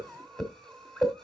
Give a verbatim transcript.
(no speech)